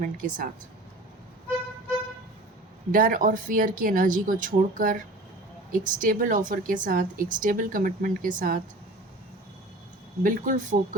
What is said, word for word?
के साथ। डर और फियर की एनर्जी को छोड़कर एक स्टेबल ऑफर के साथ, एक स्टेबल कमिटमेंट के साथ बिल्कुल फोकस